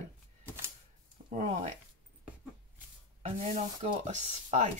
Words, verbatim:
Right, and then I've got a space